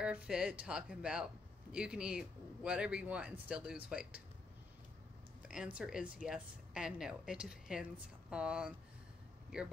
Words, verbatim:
are fit talking about you can eat whatever you want and still lose weight. The answer is yes and no. It depends on